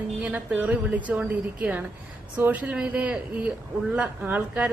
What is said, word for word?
ഇങ്ങനെ തെറി വിളിച്ചുകൊണ്ടിരിക്കുകയാണ്. Social media ഈ ഉള്ള ആൾക്കാർ